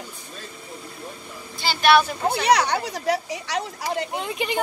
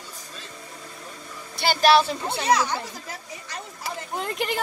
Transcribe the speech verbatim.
ten thousand percent. Oh yeah, I was a, I was out at.